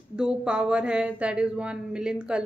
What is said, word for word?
दो पावर है, that is one Milind का